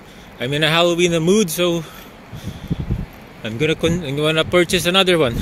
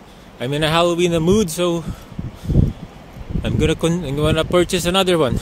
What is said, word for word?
I'm in a Halloween mood, so I'm gonna con I'm gonna purchase another one.